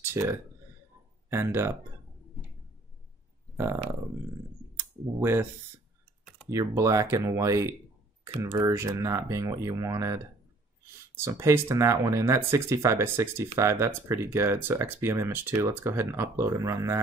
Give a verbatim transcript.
to end up um, with your black and white conversion not being what you wanted. So I'm pasting that one in. That's sixty-five by sixty-five. That's pretty good. So X B M image two, let's go ahead and upload and run that.